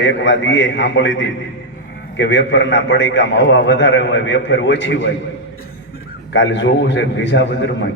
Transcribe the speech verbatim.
એક વાત એ સાંભળી હતી કે વેફરના પડીકામાં હવા વધારે હોય વેફર ઓછી હોય. કાલે જોવું છે વિસાવદરમાં